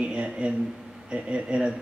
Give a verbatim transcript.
in, in, in a